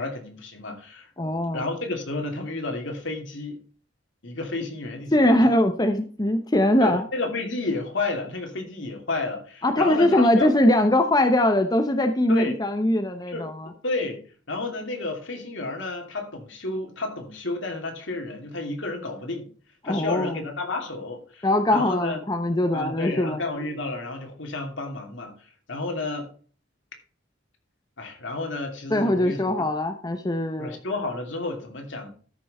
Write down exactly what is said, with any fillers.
那肯定不行嘛。哦。然后这个时候呢，他们遇到了一个飞机，一个飞行员。竟然还有飞机，天哪！那个飞机也坏了，那个飞机也坏了。啊，他们是什么？就是两个坏掉的，都是在地面相遇的那种吗？对。然后呢，那个飞行员呢，他懂修，他懂修，但是他缺人，就他一个人搞不定，他需要人给他搭把手。然后刚好呢，他们就来了，是吧？刚好遇到了，然后就互相帮忙嘛。然后呢，哎，然后呢，其实最后就修好了，还是修好了之后怎么讲？